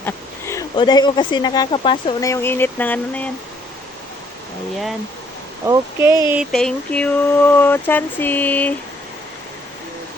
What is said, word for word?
Oday o kasi nakakapaso na yung init ng ano na yan. Ayan. Okay, thank you, Chansey.